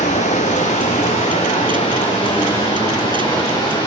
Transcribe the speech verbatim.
(no speech)